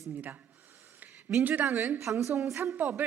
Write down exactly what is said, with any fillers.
있습니다. 민주당은 방송 삼 법을